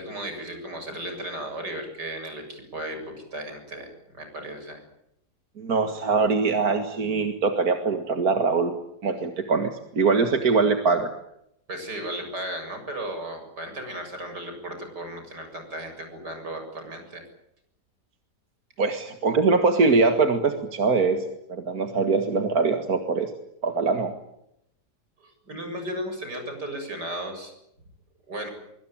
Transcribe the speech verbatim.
como difícil como ser el entrenador y ver que en el equipo hay poquita gente, me parece. No sabría, ahí sí tocaría preguntarle a Raúl cómo siente con eso. Igual yo sé que igual le paga. Pues sí, igual le pagan, ¿no? Pero pueden terminar cerrando el deporte por no tener tanta gente jugando actualmente. Pues, aunque es una posibilidad, pero nunca he escuchado de eso, ¿verdad? No sabría si lo cerrarían solo por eso. Ojalá no. Menos mal ya no hemos tenido tantos lesionados. Bueno,